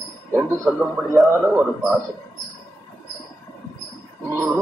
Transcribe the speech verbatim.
என்று சொல்லும்படியான ஒரு பாசம்.